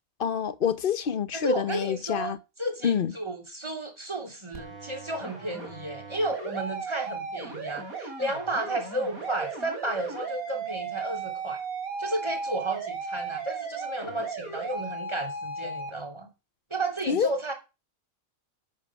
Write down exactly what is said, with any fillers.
哦，我之前可是我跟去的那一你说，家自己嗯。煮素素食其实就很便宜耶，因为我们的菜很便宜啊，两把才十五块，三把有时候就更便宜，才二十块，就是可以煮好几餐呐、啊。但是就是没有那么勤劳，因为我们很赶时间，你知道吗？要不然自可是己做菜